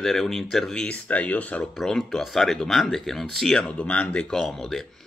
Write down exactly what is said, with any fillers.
un'intervista io sarò pronto a fare domande che non siano domande comode,